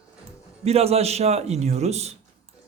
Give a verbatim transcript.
Biraz aşağı iniyoruz.